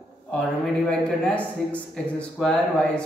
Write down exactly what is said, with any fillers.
और हमें डिवाइड करना है सिक्स एक्स स्क्वायर वाई